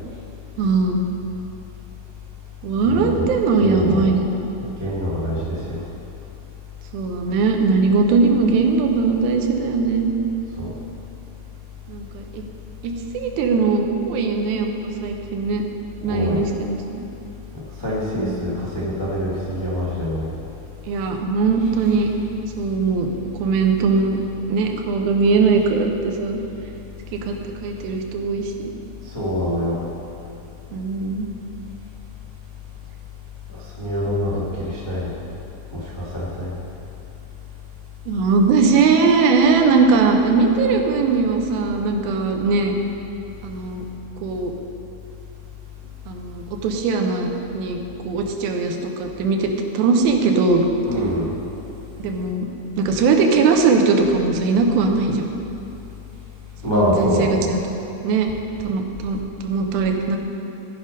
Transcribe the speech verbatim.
ああ、笑ってんのはやばいね。限度が大事ですよ。そうだね、何事にも限度が大事だよね。そう。なんかい行き過ぎてるの多いよね、やっぱ最近ね。ラインにしてますね。再生数稼ぐための行き過ぎはマジで多い。いや、本当にそう思う。コメントもね、顔が見えないからってさ、好き勝手書いてる人多いし。そうなのよ。うん。すみれどんなドッキリしたい？もしかされたい？私、えー、なんか見てる分にはさ、なんかね、あのこうあの落とし穴にこう落ちちゃうやつとかって見てて楽しいけど、うん、でもなんかそれで怪我する人とかもさいなくはないじゃん。まあ、全生がちゃんとね、たのた保たれてな